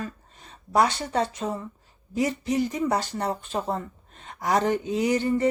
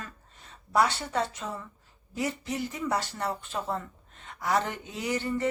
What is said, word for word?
башы да чоң, бир пилдин башына окшогон. Ары ээринде